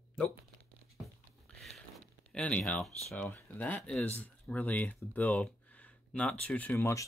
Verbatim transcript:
Nope. Anyhow, so that is really the build. Not too, too much